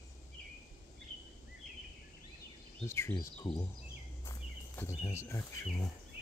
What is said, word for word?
This tree is cool because it has actual